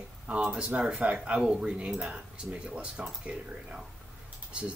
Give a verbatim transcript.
Um, as a matter of fact, I will rename that to make it less complicated right now. This is